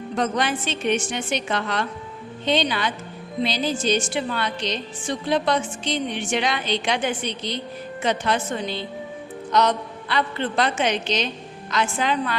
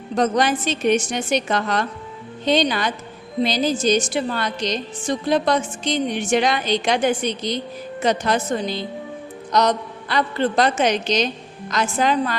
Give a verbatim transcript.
भगवान श्री कृष्ण से कहा, हे नाथ, मैंने ज्येष्ठ माह के शुक्ल पक्ष की निर्जरा एकादशी की कथा सुनी। अब आप कृपा करके आषाढ़ माह